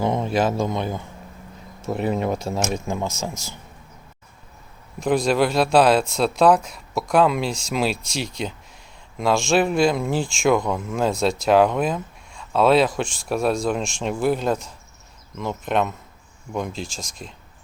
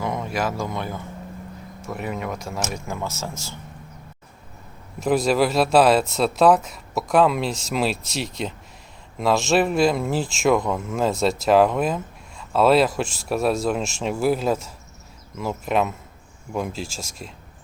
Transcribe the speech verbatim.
Ну, я думаю, порівнювати навіть нема сенсу. Друзі, виглядає це так. Поки ми тільки наживлюємо, нічого не затягуємо. Але я хочу сказати, зовнішній вигляд, ну прям бомбічний.